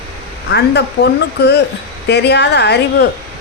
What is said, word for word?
அந்த பொண்ணுக்கு தெரியாத அறிவு